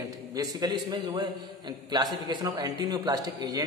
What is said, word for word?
basically इसमें जो है classification of anti neoplastic agent